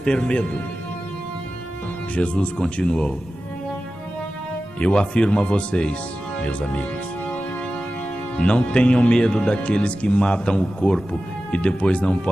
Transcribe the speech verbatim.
ter medo. Jesus continuou: eu afirmo a vocês, meus amigos, não tenham medo daqueles que matam o corpo e depois não podem